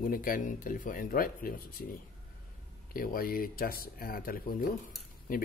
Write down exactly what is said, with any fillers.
gunakan telefon Android boleh masuk sini. Okay, wire cas uh, telefon tu.